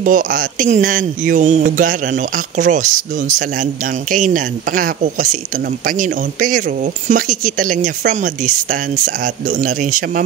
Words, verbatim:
Bo, uh, tingnan yung lugar ano across doon sa land ng Canaan. Pangako kasi ito ng Panginoon, pero makikita lang niya from a distance at doon na rin siya